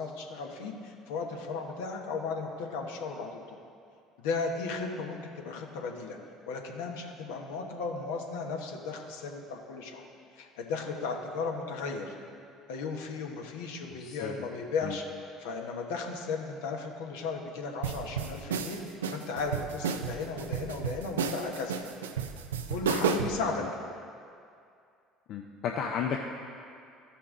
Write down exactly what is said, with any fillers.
تعرف تشتغل فيه في وقت الفراغ بتاعك أو بعد ما بترجع من الشغل بعد الضهر. ده دي خطة ممكن تبقى خطة بديلة، ولكنها مش هتبقى مواكبة وموازنة نفس الدخل الثابت بتاع كل شهر. الدخل بتاع التجارة متغيّر، يوم فيه يوم ما فيش، يوم بيبيع يوم بالضبط. ما بيبيعش، فإنما الدخل الثابت أنت عارف إن كل شهر بييجي لك عشرة، عشرين ألف جنيه، فأنت عارف بتصرف ده هنا وده هنا وده هنا وبيتبقى كذا، والمحاسب يساعدك. إمم. فأنت عندك